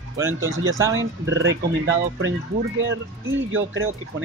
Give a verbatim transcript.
Bueno, entonces ya saben, recomendado French Burger, y yo creo que con